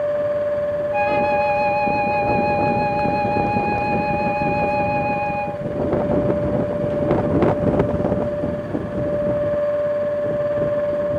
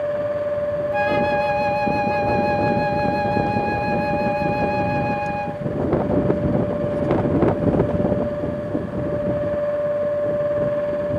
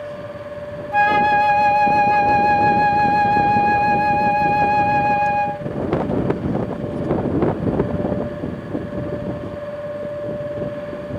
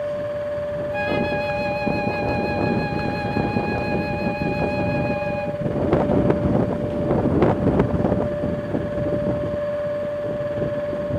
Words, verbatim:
(no speech)